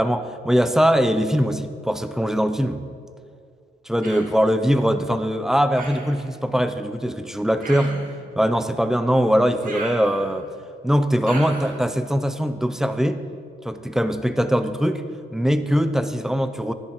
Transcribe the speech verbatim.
Vraiment. Moi, il y a ça et les films aussi, pouvoir se plonger dans le film. Tu vois, de pouvoir le vivre, de, enfin de... Ah, mais après, du coup, le film, c'est pas pareil, parce que du coup, est-ce que tu joues l'acteur? Ah non, c'est pas bien, non, ou alors il faudrait... euh, Non, que t'es vraiment... T'as, t'as cette sensation d'observer, tu vois, que t'es quand même spectateur du truc, mais que t'assises vraiment, tu... re-